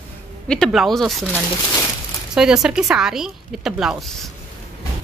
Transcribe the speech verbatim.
With blouse వస్తుందండి. So ఇది వచ్చరికి శారీ విత్ బ్లౌజ్.